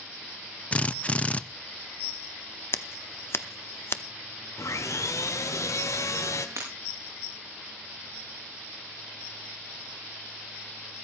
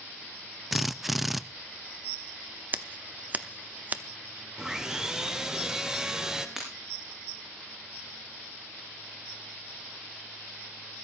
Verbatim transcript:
(no speech)